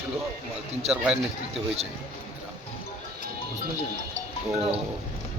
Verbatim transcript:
ছিল, তিন চার ভাইয়ের নেতৃত্বে হয়েছে। বুঝতে পেরেছেন? তো